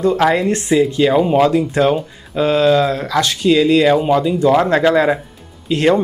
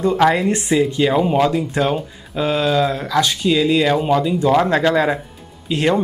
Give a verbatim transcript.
A N C, que é o modo, então, uh, acho que ele é o modo indoor, né, galera? E realmente